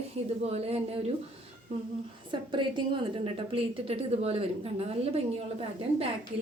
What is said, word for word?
ഇതുപോലെ തന്നെ ഒരു സെപ്പറേറ്റിങ് വന്നിട്ടുണ്ട് കേട്ടോ. പ്ലീറ്റ് ഇട്ടിട്ട് ഇതുപോലെ വരും. കണ്ടോ, നല്ല ഭംഗിയുള്ള പാറ്റേൺ. ബാക്കിൽ